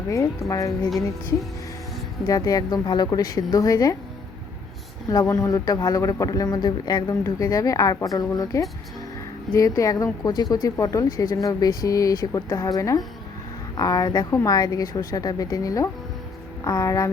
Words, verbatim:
তোমার ভেজে নিচ্ছি যাতে একদম ভালো করে সিদ্ধ হয়ে যায়। লবণ হলুদটা ভালো করে পটলের মধ্যে একদম ঢুকে যাবে। আর পটলগুলোকে যেহেতু একদম কচি কচি পটল সেই জন্য বেশি এসে করতে হবে না। আর দেখো মা এদিকে সরষাটা বেটে নিল আর আমি